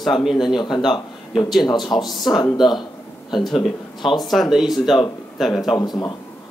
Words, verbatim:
上面呢，你有看到有箭头朝上的，很特别。朝上的意思叫代表叫我们什么？